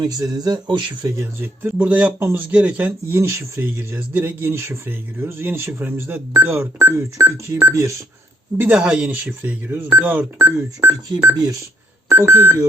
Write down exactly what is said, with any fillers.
istediğinizde o şifre gelecektir. Burada yapmamız gereken yeni şifreyi gireceğiz. Direkt yeni şifreye giriyoruz. Yeni şifremiz de dört üç iki bir. Bir daha yeni şifreye giriyoruz. dört üç iki bir. OK diyoruz.